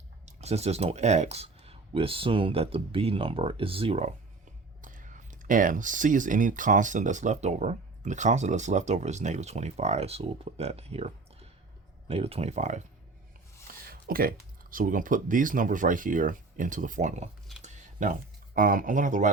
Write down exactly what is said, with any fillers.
since there's no x, we assume that the b number is zero. And c is any constant that's left over. And the constant that's left over is negative twenty-five. So we'll put that here, negative twenty-five. Okay, so we're going to put these numbers right here into the formula. Now, um, I'm going to have to write